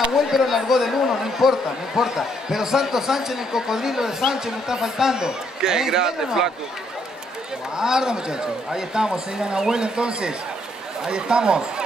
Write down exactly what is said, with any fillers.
Nahuel pero largó del uno, no importa, no importa. Pero Santos Sánchez, el cocodrilo de Sánchez me está faltando. Qué grande, no? Flaco. Guarda, muchachos. Ahí estamos, señor Nahuel, entonces. Ahí estamos.